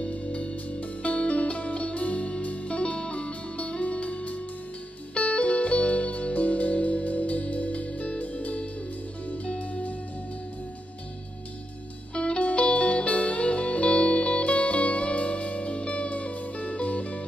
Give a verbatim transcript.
(no speech)